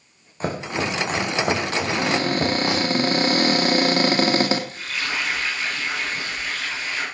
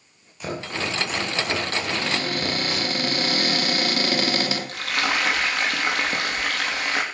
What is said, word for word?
(no speech)